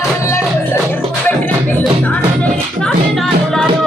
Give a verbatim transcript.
పెట్టిన